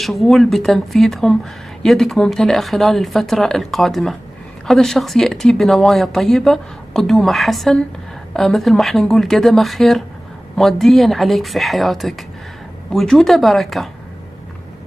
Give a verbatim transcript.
مشغول بتنفيذهم، يدك ممتلئة خلال الفترة القادمة. هذا الشخص يأتي بنوايا طيبة، قدومه حسن، مثل ما احنا نقول قدم خير ماديا عليك في حياتك، وجوده بركة.